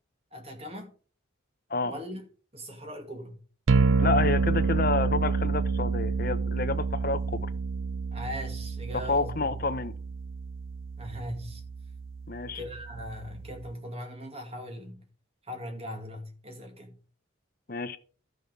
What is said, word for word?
اتاكاما اه. ولا الصحراء الكبرى؟ لا، هي كده كده الربع الخالي ده في السعودية، هي الإجابة الصحراء الكبرى. عاش، اجابه تفوق مظبوط. نقطة مني. عاش. ماشي. كده كده انت متقدم عن النقطه. هحاول هحاول ارجعها دلوقتي. اسال كده. ماشي.